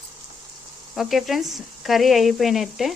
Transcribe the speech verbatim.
Okay friends, curry అయిపోయినట్టే.